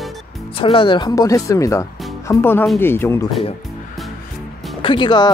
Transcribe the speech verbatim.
산란을 한 번 했습니다. 한 번 한 게 이 정도 돼요. 크기가